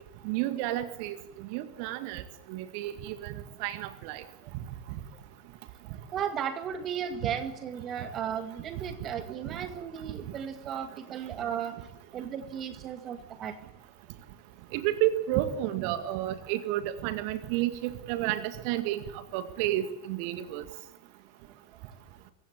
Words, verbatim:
New galaxies, new planets, maybe even sign of life. Uh, that would be a game changer, uh, wouldn't it? Uh, imagine the philosophical uh, implications of that. It would be profound. Uh, uh, it would fundamentally shift our understanding of our place in the universe.